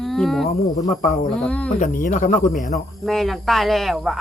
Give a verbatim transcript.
มีหมอหมู่เพิ่นมาเป่าแล้วก็เพิ่นก็หนีเนาะครับเนาะคุณแม่เนาะแม่นั่นตายแล้วว่า